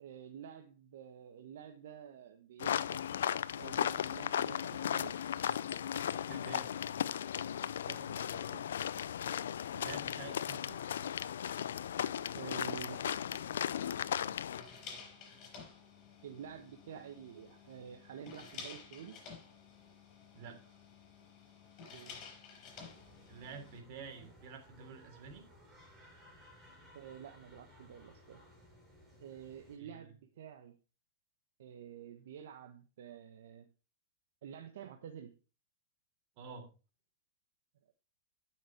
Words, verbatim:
آآ اللاعب اللاعب ده بيلعب تمام، تمام ماشي. آآ اللاعب بتاعي آآ حاليًا بيلعب في الدوري السعودي؟ لأ. أوكي. اللاعب بتاعي بيلعب في الدوري الأسباني؟ آآ لأ، ما بيلعبش في الدوري الأسباني. آآ أوكي. اللاعب بتاعي آآ بيلعب اللاعب بتاعي معتزل؟ آه.